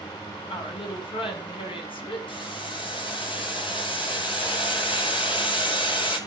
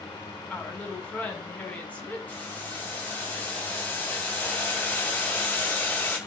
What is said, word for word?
our little friend Harriet Smith.